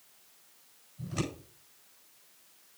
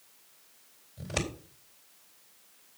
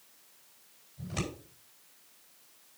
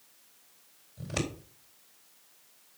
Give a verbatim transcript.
(no speech)